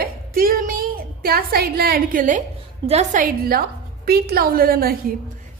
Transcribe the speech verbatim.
तीळ मी त्या साईडला ऍड केले ज्या साईडला पीठ लावलेलं नाही.